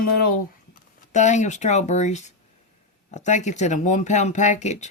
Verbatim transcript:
little thing of strawberries. I think it's in a one pound package.